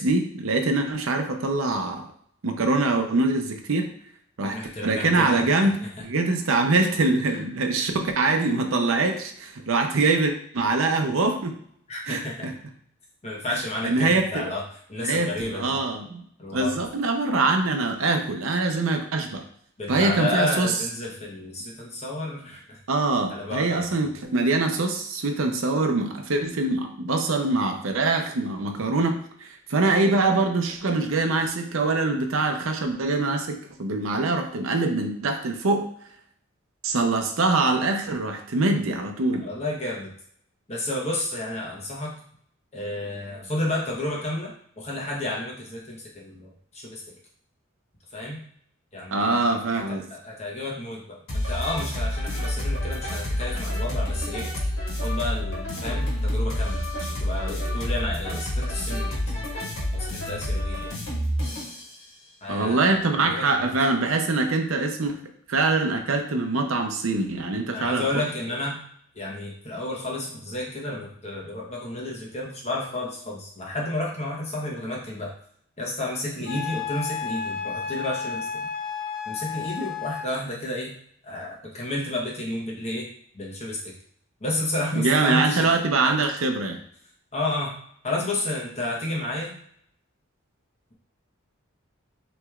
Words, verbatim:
دي لقيت ان انا مش عارف اطلع مكرونه او نودلز كتير، رحت رحت راكنها على رجعتها. جنب. جيت استعملت ال- الشوكة عادي ما طلعتش، رحت جايب معلقه وهوب. ما ينفعش معانا الكلام النهايه بتاع بتبقى الأ- الناس النهايه الغريبة بتبقى دي. اه اه بالظبط، لا بره عني، انا اكل، انا لازم اكل اشبع. فهي كان فيها بالمعلقة صوص. تنزل في الزيت تصور على اه هي بعض. اصلا كانت مليانه صوص سويت اند ساور مع فلفل مع بصل مع فراخ مع مكرونه. فانا ايه بقى، برضو الشوكه مش جايه معايا سكه ولا البتاع الخشب ده جاي معايا سكه، فبالمعلقه رحت مقلب من تحت لفوق، صلصتها على الاخر، رحت مدي على طول. والله جامد. بس بص يعني انصحك، آه، خد بقى التجربه كامله وخلي حد يعلمك ازاي تمسك الشوب ستيك. انت فاهم يعني؟ اه فاهم هت- قصدي. هتعجبك موت بقى. انت اه مش ه- عشان احنا مصريين وكده مش هنتكلم عن الوضع، بس ايه، خد بقى ال- فاهم التجربه كامله عشان تبقى تقول انا سكت السن دي او سكت الاسر دي يعني. والله انت معاك حق هتعجبك. فعلا، بحس انك انت اسمك فعلا اكلت من مطعم صيني، يعني انت انا عايز فعلا اقول لك خد. ان انا يعني في الاول خالص كنت زي كده، لما كنت بروح باكل نودلز وكده ما كنتش بعرف خالص خالص، لحد ما رحت مع واحد صاحبي متمكن بقى. يا اسطى مسك لي ايدي، قلت له مسك لي ايدي وحط لي بقى الشوب ستيك. مسك لي ايدي واحده واحده كده ايه، آه كملت بقى بقيت اليوم بالايه بالشوب ستيك. بس بصراحه ما جامد، يعني انت استحملتش. دلوقتي بقى عندك خبره يعني. اه اه خلاص، بص انت هتيجي معايا.